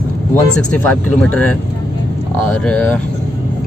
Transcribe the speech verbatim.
एक सौ पैंसठ किलोमीटर है और